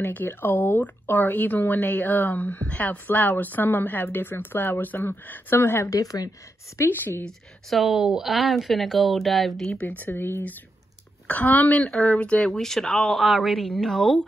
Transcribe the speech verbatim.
they get old, or even when they um have flowers. Some of them have different flowers, some some of them have different species. So I'm finna go dive deep into these common herbs that we should all already know,